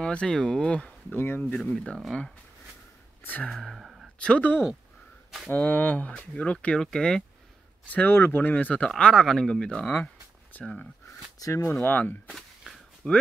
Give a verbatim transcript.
안녕하세요, 농염비루입니다. 자, 저도 어 요렇게 요렇게 세월을 보내면서 더 알아가는 겁니다. 자, 질문 일.